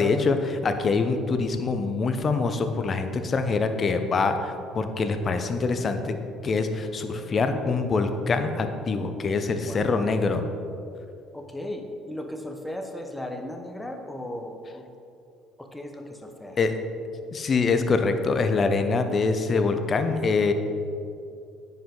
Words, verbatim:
De hecho, aquí hay un turismo muy famoso por la gente extranjera que va porque les parece interesante, que es surfear un volcán activo, que es el Cerro Wow. Negro. Ok. ¿Y lo que surfeas es la arena negra o, o, o qué es lo que surfeas? Eh, sí, es correcto, es la arena de ese volcán. eh,